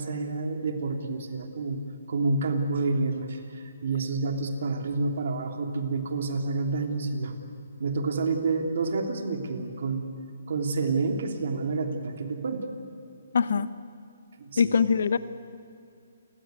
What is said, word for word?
era deportivo, o sea, era como, como un campo de guerra. Y esos gatos para arriba, para abajo, tumben cosas, hagan daños y no. Me tocó salir de dos gatos y me quedé con, con Selene, que se llama la gatita que te cuento. Ajá. ¿Y Sí. considera